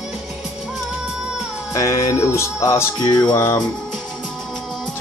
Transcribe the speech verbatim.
and it will ask you um,